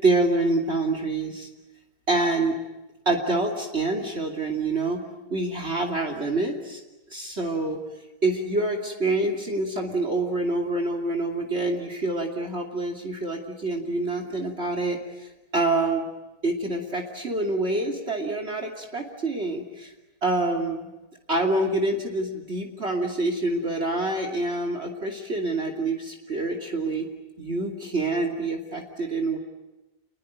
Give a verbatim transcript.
They're learning boundaries. And adults and children, you know, we have our limits. So if you're experiencing something over and over and over and over again, you feel like you're helpless, you feel like you can't do nothing about it. Um, it can affect you in ways that you're not expecting. Um, I won't get into this deep conversation, but I am a Christian and I believe spiritually you can be affected in